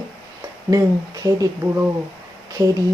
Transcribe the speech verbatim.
หนึ่งเครดิตบูโร เค ดี